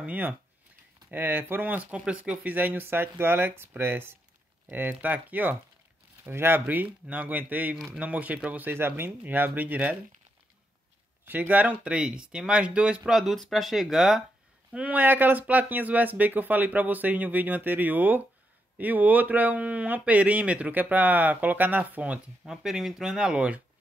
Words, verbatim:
mim, ó, é, foram umas compras que eu fiz aí no site do AliExpress. É, tá aqui, ó. Eu já abri, não aguentei, não mostrei pra vocês abrindo, já abri direto. Chegaram três, tem mais dois produtos pra chegar. Um é aquelas plaquinhas U S B que eu falei pra vocês no vídeo anterior. E o outro é um amperímetro, que é pra colocar na fonte, um amperímetro analógico.